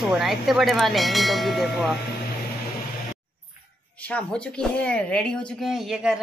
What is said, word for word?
हो रहा है, इतने बड़े वाले हैं ये लोग भी, देखो आप। शाम हो चुकी है, रेडी हो चुके हैं, ये कर